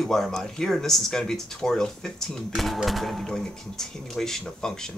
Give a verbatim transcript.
WireMod here, and this is going to be tutorial fifteen B, where I'm going to be doing a continuation of functions.